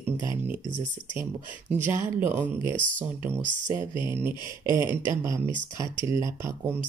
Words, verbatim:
ingane zesithembu njalo ngesonto ngo seven eh ntambama isikhathi lapha kom